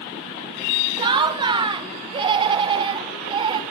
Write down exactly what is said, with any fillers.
Go on!